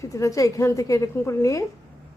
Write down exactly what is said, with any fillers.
সুতিটা এখান থেকে এরকম করে নিয়ে